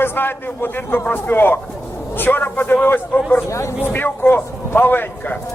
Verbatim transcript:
Ви знаєте, в будинку профспілок. Вчора подивилась Укрспілку маленька.